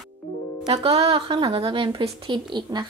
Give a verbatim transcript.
แล้วก็ข้างหลังก็จะเป็น Pristine อีกนะคะ